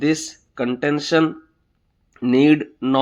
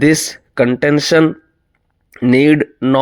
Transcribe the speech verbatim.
This contention need not